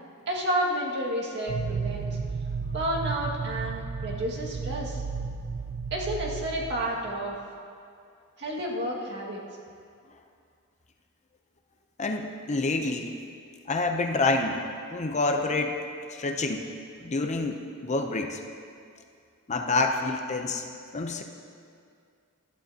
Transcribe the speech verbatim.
A short mental reset prevents burnout and reduces stress. It's a necessary part of healthy work habits. And lately, I have been trying to incorporate stretching during work breaks. My back feels tense from